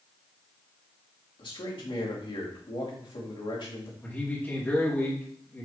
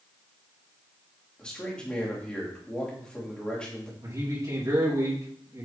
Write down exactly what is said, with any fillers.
A strange man appeared, walking from the direction of the When he became very weak,